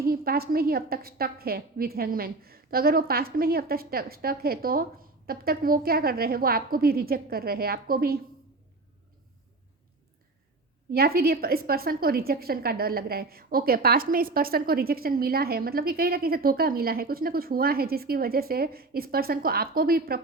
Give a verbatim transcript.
ही past में ही अब तक स्टक है विथ हैंगमैन, तो अगर वो पास्ट में ही अब तक स्टक है तो तब तक वो क्या कर रहे हैं, वो आपको भी रिजेक्ट कर रहे हैं, आपको भी, या फिर ये इस पर्सन को रिजेक्शन का डर लग रहा है। ओके, पास्ट में इस पर्सन को रिजेक्शन मिला है, मतलब कि कहीं ना कहीं से धोखा मिला है, कुछ ना कुछ हुआ है जिसकी वजह से इस पर्सन को आपको भी